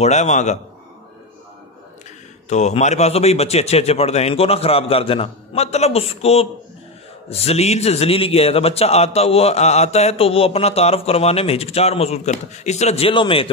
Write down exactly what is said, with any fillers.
बड़ा है वहां का। तो हमारे पास तो भाई बच्चे अच्छे अच्छे पढ़ते हैं, इनको ना खराब कर देना, मतलब उसको जलील से जलील किया जाता है। बच्चा आता हुआ आता है तो वो अपना तारुफ करवाने में हिचकिचाहट महसूस करता है। इस तरह जेलों में